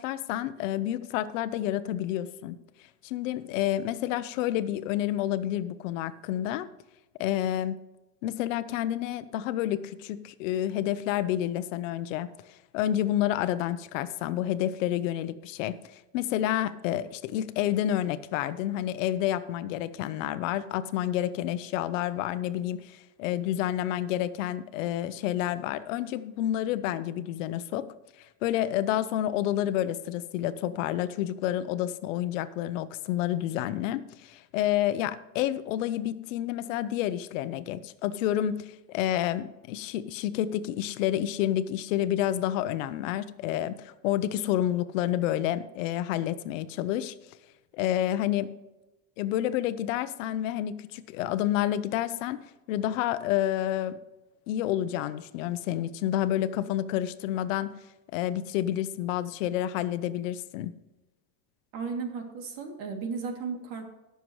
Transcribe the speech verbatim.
başlarsan, eee, büyük farklar da yaratabiliyorsun. Şimdi, eee, mesela şöyle bir önerim olabilir bu konu hakkında. Eee, Mesela kendine daha böyle küçük, eee, hedefler belirlesen önce. Önce bunları aradan çıkarsan, bu hedeflere yönelik bir şey. Mesela, eee, işte ilk evden örnek verdin. Hani evde yapman gerekenler var, atman gereken eşyalar var, ne bileyim, eee, düzenlemen gereken, eee, şeyler var. Önce bunları bence bir düzene sok. Böyle e, daha sonra odaları böyle sırasıyla toparla. Çocukların odasını, oyuncaklarını, o kısımları düzenle. Ee, Ya ev olayı bittiğinde mesela diğer işlerine geç. Atıyorum, e, şi- şirketteki işlere, iş yerindeki işlere biraz daha önem ver. Ee, oradaki sorumluluklarını böyle e, halletmeye çalış. Ee, hani e, böyle böyle gidersen ve hani küçük e, adımlarla gidersen böyle daha e, iyi olacağını düşünüyorum senin için. Daha böyle kafanı karıştırmadan e, bitirebilirsin. Bazı şeyleri halledebilirsin. Aynen haklısın. Ee, Beni zaten bu kar